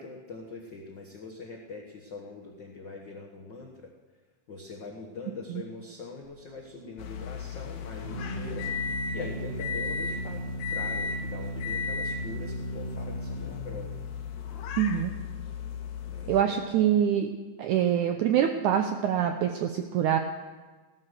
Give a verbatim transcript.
tanto efeito, mas se você repete isso ao longo do tempo e vai virando um mantra, você vai mudando a sua emoção e você vai subindo a vibração, mais mentira, e aí tem também o resultado contrário, que dá onde vem aquelas curas que o povo fala que são milagrosas. Uhum. Eu acho que é, o primeiro passo para a pessoa se curar